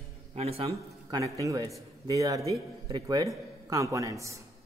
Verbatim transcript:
and some connecting wires. These are the required components.